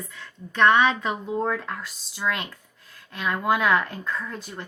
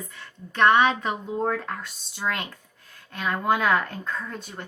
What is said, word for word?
God, the Lord, our strength. And I want to encourage you with